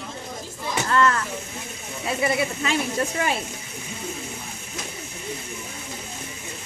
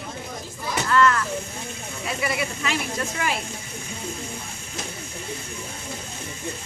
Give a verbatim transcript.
Ah, you guys gotta get the timing just right.